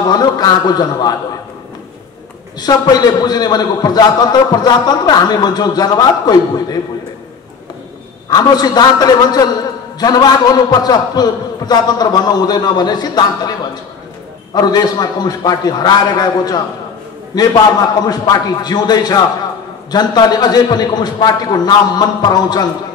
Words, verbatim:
भन्यो कहाँको जनवाद हो। सबैले बुझ्ने भनेको प्रजातन्त्र प्रजातन्त्र हामी भन्छौँ जनवाद, कोही बुझ्दै बुझ्दैन। हाम्रो सिद्धान्तले भन्छ जनवाद हुनुपर्छ, प्रजातन्त्र भन्नु हुँदैन भने सिद्धान्तले भन्छ। अरू देशमा कम्युनिस्ट पार्टी हराएर गएको छ, नेपालमा कम्युनिस्ट पार्टी जिउँदैछ, जनताले अझै पनि कम्युनिस्ट पार्टीको नाम मन पराउँछन्।